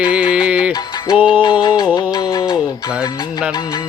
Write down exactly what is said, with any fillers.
ஓ Kannan